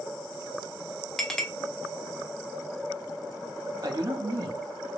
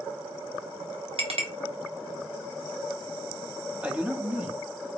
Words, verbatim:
I do not know.